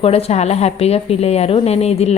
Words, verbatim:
కూడా చాలా హ్యాపీగా ఫీల్ అయ్యారు. నేను ఇది